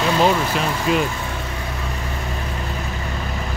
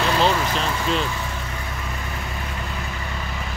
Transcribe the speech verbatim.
That motor sounds good.